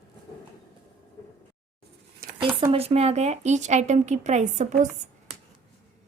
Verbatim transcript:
ये समझ में आ गया। ईच आइटम की प्राइस, सपोज